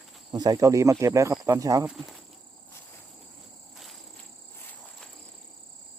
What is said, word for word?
สงสัยเกาหลีมาเก็บแล้วครับตอนเช้าครับ